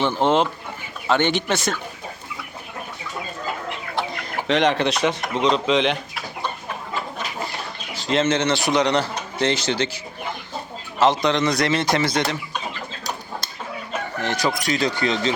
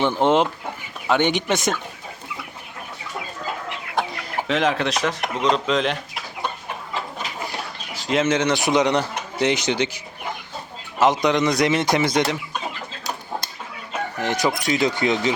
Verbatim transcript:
Hop. Araya gitmesin. Böyle arkadaşlar. Bu grup böyle. Yemlerini, sularını değiştirdik. Altlarını, zemini temizledim. Ee, çok tüy döküyor.